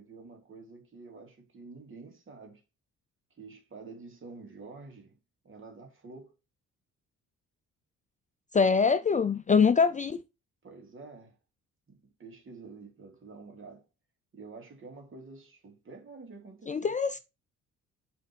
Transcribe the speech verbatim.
ver uma coisa que eu acho que ninguém sabe, que espada de São Jorge, ela dá flor. Sério? Eu nunca vi. Pois é, pesquisa aí pra tu dar uma olhada. E eu acho que é uma coisa super rara de Que acontecer.